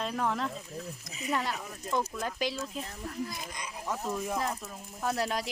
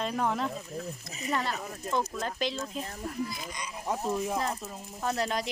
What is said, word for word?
nó nữa, thế là là ô cũng lại bê luôn thế, ở tôi ở tôi nó